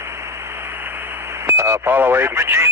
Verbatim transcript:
Uh, Apollo eight.